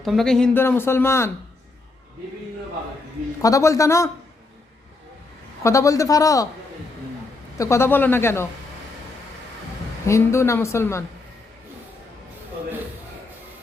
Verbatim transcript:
তোমরা কি হিন্দু না মুসলমান? কথা বলতে না, কথা বলতে পারো তো কথা বলো না কেন? হিন্দু না মুসলমান?